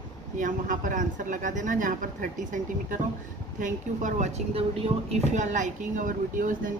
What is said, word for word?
या वहाँ पर आंसर लगा देना जहाँ पर थर्टी सेंटीमीटर हो। Thank you for watching the video. If you are liking our videos then